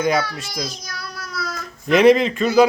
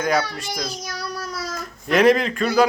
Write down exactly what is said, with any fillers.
yapmıştır. Yeni bir kürdan